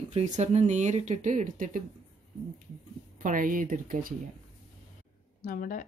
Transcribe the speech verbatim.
ഫ്രീസറിന് നേരിട്ടിട്ട് എടുത്തിട്ട് ഫ്രൈ ചെയ്തെടുക്കുക ചെയ്യാം. നമ്മുടെ